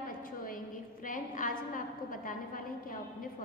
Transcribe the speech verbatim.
बच्चों होंगे। फ्रेंड आज हम आपको बताने वाले हैं कि आप अपने